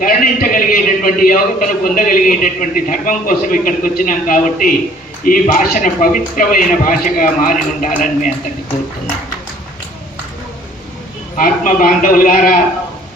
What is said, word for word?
తరణించగలిగేటటువంటి యోగ్యతను పొందగలిగేటటువంటి ధర్మం కోసం ఇక్కడికి వచ్చినాం కాబట్టి ఈ భాషను పవిత్రమైన భాషగా మారి ఉండాలని మీ అందరినీ కోరుతున్నాం. ఆత్మ బాంధవులారా,